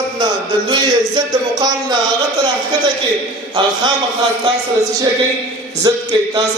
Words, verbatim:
د لوی عزت د مقام نه هغه تر حقیقت کې هغه خامخا تاسو سره څه شي کوي عزت کوي تاسو